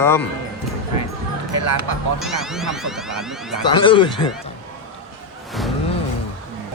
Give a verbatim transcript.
เริ่มเป็นร้านปากบอสที่นางเพิ่งทำสดจากร้านร้านอื่น